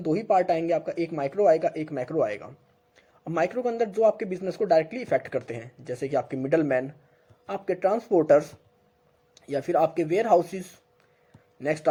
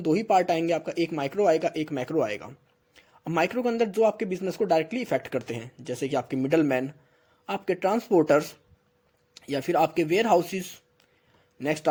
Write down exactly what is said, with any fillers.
दो ही पार्ट आएंगे आपका, एक माइक्रो आएगा, एक मैक्रो आएगा। माइक्रो के अंदर जो आपके बिजनेस को डायरेक्टली इफेक्ट करते हैं, जैसे कि आपके मिडल मैन, आपके ट्रांसपोर्टर्स या फिर आपके वेयर हाउसेस, नेक्स्ट